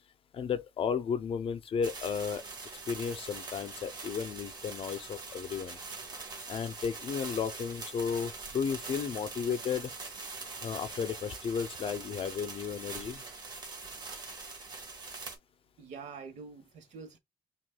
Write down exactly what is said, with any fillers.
and that all good moments were uh, experienced. Sometimes I even miss the noise of everyone and taking and laughing. So do you feel motivated uh, after the festivals, like you have a new energy? Yeah, I do. Festivals